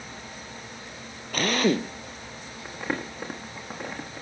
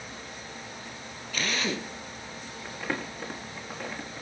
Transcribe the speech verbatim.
(no speech)